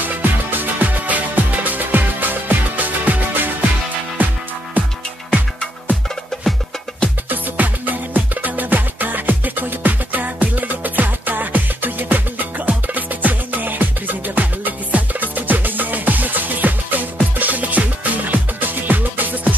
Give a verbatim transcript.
(no speech)